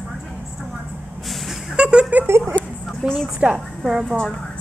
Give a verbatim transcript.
We need stuff for our vlog.